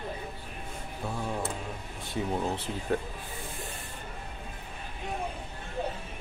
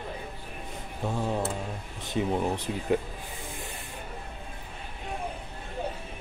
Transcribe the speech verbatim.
ああ欲しいもの多すぎて。